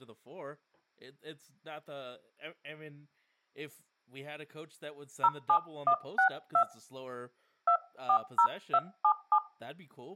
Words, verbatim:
to the fore. It, it's not the. I, I mean, if we had a coach that would send the double on the post up because it's a slower uh, possession, that'd be cool.